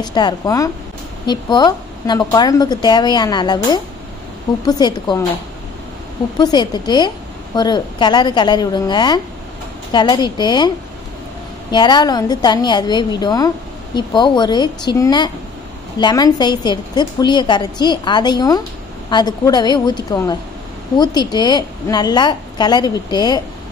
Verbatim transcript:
டேஸ்ட்டாக இருக்கும். இப்போது நம்ம குழம்புக்கு தேவையான அளவு உப்பு சேர்த்துக்கோங்க. உப்பு சேர்த்துட்டு ஒரு கிளறு கிளறி விடுங்க. கிளறிட்டு இறாவில் வந்து தண்ணி அதுவே விடும். இப்போது ஒரு சின்ன லெமன் சைஸ் எடுத்து புளியை கரைச்சி அதையும் அது கூடவே ஊற்றிக்கோங்க. ஊற்றிட்டு நல்லா கிளறி விட்டு